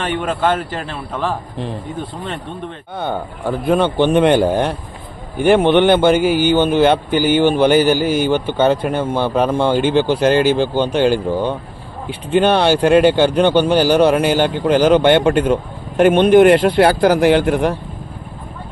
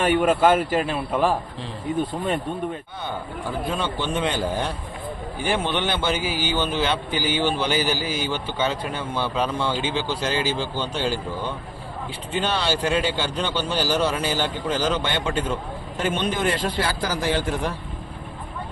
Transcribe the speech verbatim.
ಇವರ ಕಾರ್ಯಾಚರಣೆ ಉಂಟಲ್ಲ ಇದು ಸುಮ್ಮನೆ ದುಂದುವೆ. ಅರ್ಜುನ ಕೊಂದ ಮೇಲೆ ಇದೇ ಮೊದಲನೇ ಬಾರಿಗೆ ಈ ಒಂದು ವ್ಯಾಪ್ತಿಯಲ್ಲಿ ಈ ಒಂದು ವಲಯದಲ್ಲಿ ಇವತ್ತು ಕಾರ್ಯಾಚರಣೆ ಪ್ರಾರಂಭ ಹಿಡಿಬೇಕು, ಸೆರೆ ಹಿಡಿಬೇಕು ಅಂತ ಹೇಳಿದ್ರು. ಇಷ್ಟು ದಿನ ಸೆರೆ ಹಿಡಿಯಕ್ಕೆ ಅರ್ಜುನ ಕೊಂದ ಮೇಲೆ ಎಲ್ಲರೂ ಅರಣ್ಯ ಇಲಾಖೆ ಕೂಡ ಎಲ್ಲರೂ ಭಯಪಟ್ಟಿದ್ರು. ಸರಿ, ಮುಂದೆ ಇವರು ಯಶಸ್ವಿ ಆಗ್ತಾರಂತ ಹೇಳ್ತೀರಾ ಸರ್?